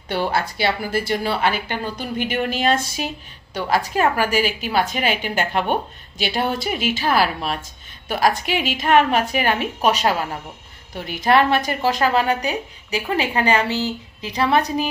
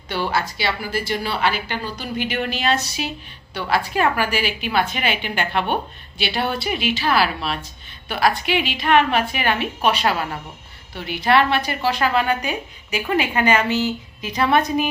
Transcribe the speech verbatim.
তো আজকে আপনাদের জন্য আরেকটা নতুন ভিডিও নিয়ে আসছি। তো আজকে আপনাদের একটি মাছের আইটেম দেখাবো, যেটা হচ্ছে রিঠা আর মাছ। তো আজকে রিঠা আর মাছের আমি কষা বানাবো। তো রিঠা আর মাছের কষা বানাতে দেখুন, এখানে আমি রিঠা মাছ নিয়ে